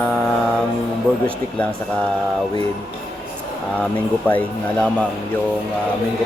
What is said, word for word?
um, burger stick lang saka with uh, mango pie na lamang yung uh, mango